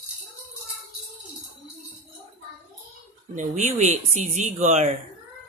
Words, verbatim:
Nawiwi si Zigor.